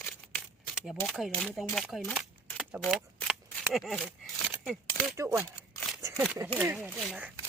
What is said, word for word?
อย่าบล็อกใครเราไม่ต้องบล็อกใครนะอย่าบล็อกจุ๊จุ๊ไว้